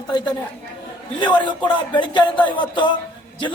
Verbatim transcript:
ಇಲ್ಲಿವರೆಗೂ ಕೂಡ ಬೆಳಗ್ಗೆಯಿಂದ ಇವತ್ತು